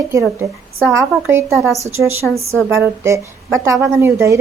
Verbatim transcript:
ಇರುತ್ತೆ. ಸೊ ಆವಾಗ ಈ ಥರ ಸಿಚುವೇಶನ್ಸ್ ಬರುತ್ತೆ. ಬಟ್ ಆವಾಗ ನೀವು ಧೈರ್ಯ